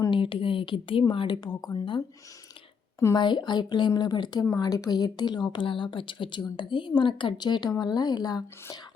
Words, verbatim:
నీట్గా ఎగిద్ది మాడిపోకుండా. My high ఫ్లేమ్లో పెడితే మాడిపోయిద్ది, లోపల అలా పచ్చి పచ్చిగా ఉంటుంది. మనకు కట్ చేయటం వల్ల ఇలా